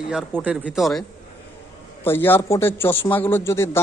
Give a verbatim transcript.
এয়ারপোর্টের ভিতরে। তো এয়ারপোর্টের চশমাগুলোর যদি দাম